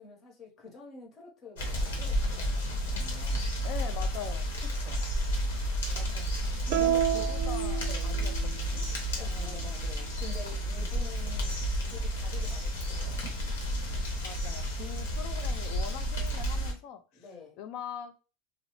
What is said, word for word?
사실 그 전에는 트로트. 네 맞아요. 그쵸. 맞아요. 노래가 아니었거든요. 네 맞아요. 근데 요즘 되게 자리를 많이 주세요. 맞아요. 그 프로그램이 워낙 흥행을 하면서 네. 음악